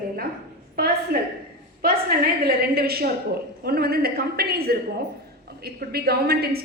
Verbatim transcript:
Personal பர்சனல்னால் இதில் ரெண்டு விஷயம் இருக்கும். ஒன்று வந்து இந்த கம்பெனிஸ் இருக்கும். It could be government